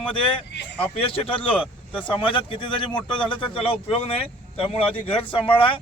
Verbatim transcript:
मध्ये अपयशी ठरलो तर समाजात किती जरी मोठं झालं तर त्याला उपयोग नाही। त्यामुळे आधी घर सांभाळा।